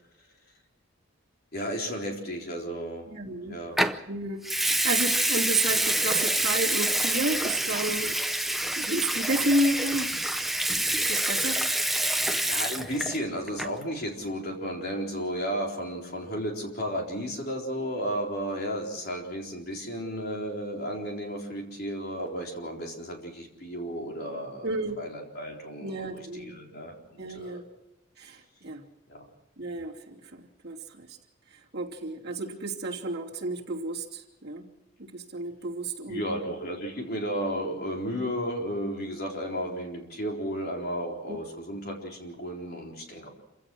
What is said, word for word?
Ja, ist schon heftig, also, Ja, ne? ja. Mhm. Also, und das heißt so Klasse drei und vier, das waren wie ist die Definition? Ist das besser? Ja, 'n bisschen. Also, ist auch nicht jetzt so, dass man denkt so, ja, von von Hölle zu Paradies oder so, aber ja, es ist halt wenigstens 'n bisschen, äh, angenehmer für die Tiere, aber ich glaube, am besten ist halt wirklich Bio oder Mhm. Freilandhaltung, Ja, so richtige, genau. ne? Ja, Und, ja. äh Ja. ja. Ja, ja, auf jeden Fall. Du hast recht. Okay, also, du bist da schon auch ziemlich bewusst, ja? Du gehst damit bewusst um. Ja, doch. Also, ich gebe mir da, äh, Mühe, äh, wie gesagt, einmal wegen dem Tierwohl, einmal auch aus Mhm. gesundheitlichen Gründen und ich denke